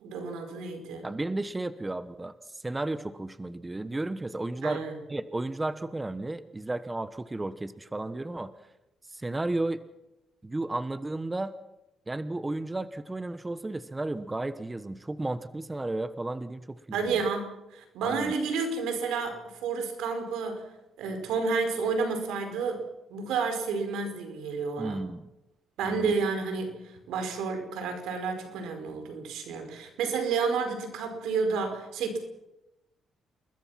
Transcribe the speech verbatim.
Adamın adı neydi? Ya benim de şey yapıyor abla. Senaryo çok hoşuma gidiyor. Diyorum ki mesela oyuncular Ee, evet, oyuncular çok önemli. İzlerken Aa, çok iyi rol kesmiş falan diyorum ama senaryoyu anladığımda yani bu oyuncular kötü oynamış olsa bile senaryo gayet iyi yazılmış. Çok mantıklı bir senaryo ya falan dediğim çok film Hadi var. ya. Bana öyle Aynen. geliyor ki mesela Forrest Gump'ı e, Tom Hanks oynamasaydı bu kadar sevilmezdi gibi geliyor bana. Hmm. Ben de Hmm. yani hani başrol karakterler çok önemli olduğunu düşünüyorum. Mesela Leonardo DiCaprio da şey